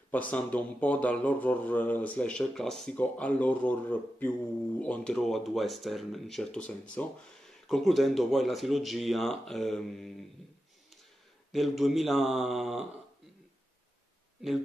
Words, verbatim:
passando un po' dall'horror slasher classico all'horror più on the road western in certo senso, concludendo poi la trilogia ehm, nel duemila nel